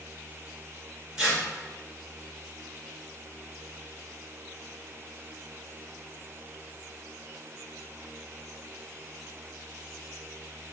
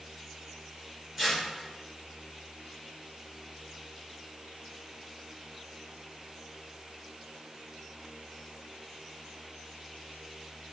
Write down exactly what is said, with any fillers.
(no speech)